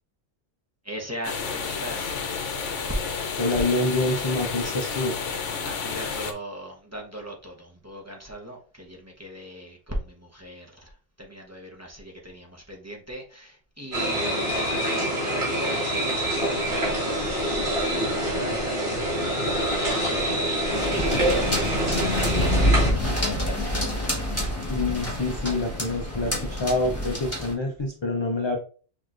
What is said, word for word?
Ese a... Hola, bien, bien, ¿qué más? ¿Cómo estás tú? Aquí dándolo, dándolo todo, un poco cansado, que ayer me quedé con mi mujer terminando de ver una serie que teníamos pendiente y, y nada, ahora ya descansando un poco y preparándome para dormir. Mm, sí, sí, la conozco, la he escuchado, creo que está en Netflix, pero no me la